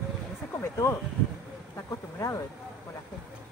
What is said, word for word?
Ese come todo, está acostumbrado con la gente.